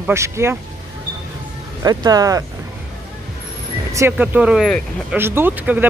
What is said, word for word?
в башке. Это те, которые ждут, когда